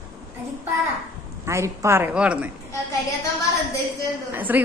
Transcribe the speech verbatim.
Arippara ഓർന്ന് Shri